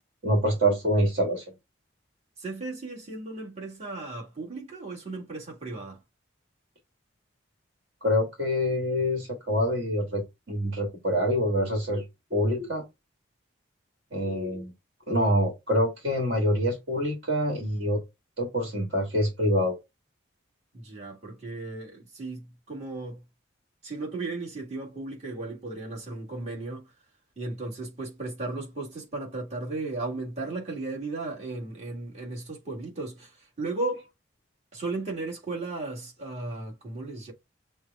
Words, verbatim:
no prestar su instalación. ¿C F E sigue siendo una empresa pública o es una empresa privada? Creo que se acaba de re- recuperar y volverse a hacer pública. Eh, no, creo que en mayoría es pública y otro porcentaje es privado. Ya, porque si como si no tuviera iniciativa pública, igual y podrían hacer un convenio y entonces pues prestar los postes para tratar de aumentar la calidad de vida en, en, en estos pueblitos. Luego suelen tener escuelas, ah, ¿cómo les llaman?